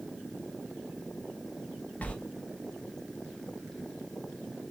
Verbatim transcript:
(no speech)